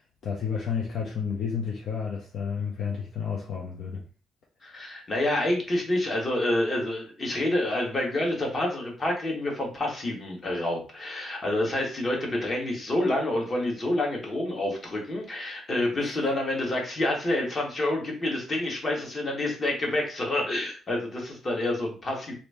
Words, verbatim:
Da ist die Wahrscheinlichkeit schon wesentlich höher, dass da irgendwer dich dann ausrauben würde. Naja, eigentlich nicht. Also, äh, also ich rede, also bei Girl is a Panzer im Park reden wir vom passiven äh, Raub. Also das heißt, die Leute bedrängen dich so lange und wollen dir so lange Drogen aufdrücken, äh, bis du dann am Ende sagst, hier hast du denn zwanzig Euro, gib mir das Ding, ich schmeiß es in der nächsten Ecke weg. So. Also das ist dann eher so ein passiv